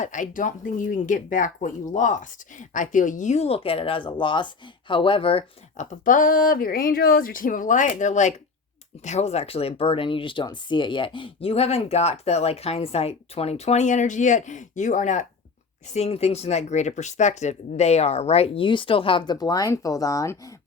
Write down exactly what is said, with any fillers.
I don't think you can get back what you lost. I feel you look at it as a loss. However, up above, your angels, your team of light, they're like, that was actually a burden. You just don't see it yet. You haven't got that like hindsight twenty twenty energy yet. You are not seeing things from that greater perspective. They are, right? You still have the blindfold on,